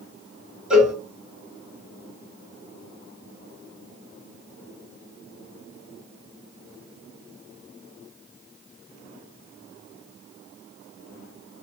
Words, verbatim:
(no speech)